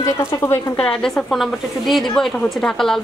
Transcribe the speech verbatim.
যে কাজটা করবো এখানকার অ্যাড্রেস আর ফোন নাম্বারটা একটু দিয়ে দিব। এটা হচ্ছে ঢাকা লাল